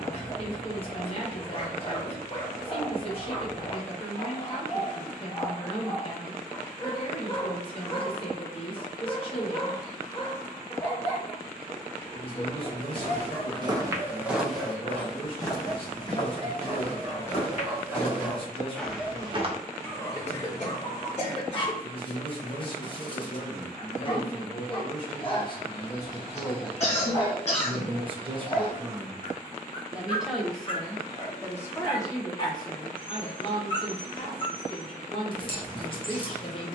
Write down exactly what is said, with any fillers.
Ele ficou escaneado, simples, eu chego e falo, não é rápido, que é uma We're very towards him, to say the least, was chilling. Let me tell you, sir, that as far as you were concerned, I had long since passed the stage of wonder and reached the